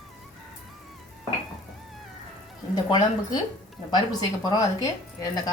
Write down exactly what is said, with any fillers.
இந்த குழம்புக்கு இந்த பருப்பு சேர்க்க போகிறோம். அதுக்கு இந்த